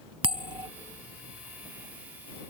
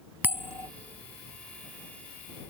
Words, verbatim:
(no speech)